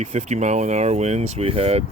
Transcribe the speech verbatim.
fifty mile an hour winds we had